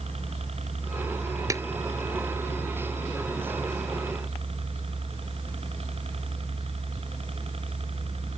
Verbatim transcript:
(no speech)